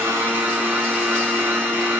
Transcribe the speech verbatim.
(no speech)